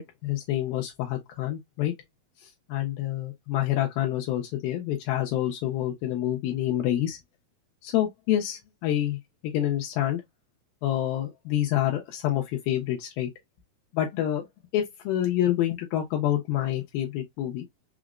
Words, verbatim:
His name was Fahad Khan, right? And uh, Mahira Khan was also there, which has also worked in a movie named Race. So yes, I I can understand. Uh, these are some of your favorites, right? But uh, if uh, you're going to talk about my favorite movie,